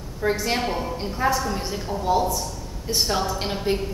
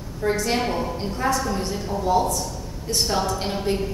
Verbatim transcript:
For example, in classical music, a waltz is felt in a big